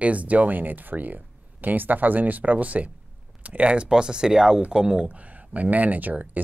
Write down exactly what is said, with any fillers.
is doing it for you? Quem está fazendo isso para você? E a resposta seria algo como My manager is